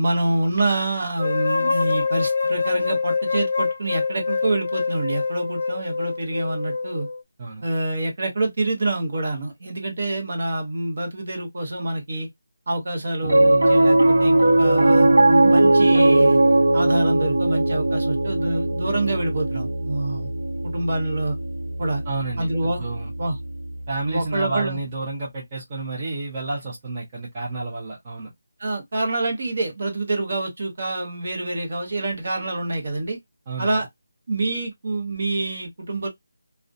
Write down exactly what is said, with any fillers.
మనం ఉన్న ఈ పరిస్థితి ప్రకారంగా పొట్ట చేతి పట్టుకుని ఎక్కడెక్కడికో వెళ్ళిపోతున్నామండి. ఎక్కడో పుట్టాం, ఎక్కడో పెరిగాం అన్నట్టు అవును. ఆహ్, ఎక్కడెక్కడో తిరుగుతున్నాం కూడాను. ఎందుకంటే మన బతుకు తెరువు కోసం మనకి అవకాశాలు వచ్చి లేకపోతే ఇంకొక మంచి ఆధారం దొరికో, మంచి అవకాశం వచ్చో దూ దూరంగా వెళ్ళిపోతున్నాం. ఆహ్, కుటుంబాల్లో కూడా అవునండి. అందరూ ఒ కొంచెం ఒ ఫ్యామిలీస్‌ని ఒకళ్ళొకళ్ళు వాళ్ళని దూరంగా పెట్టేసుకొని మరీ వెళ్ళాల్సొస్తున్నాయి కొన్ని కారణాల వల్ల. అవును. ఆ! కారణాలంటే ఇదే బ్రతుకు తెరువు కావచ్చు, కా వేరు వేరే కావచ్చు. ఇలాంటి కారణాలున్నాయి కదండీ! అలా అవునండి. మీకు మీ కుటుంబ